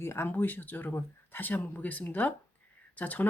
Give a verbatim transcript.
안 보이셨죠, 여러분? 다시 한번 보겠습니다. 자, 전화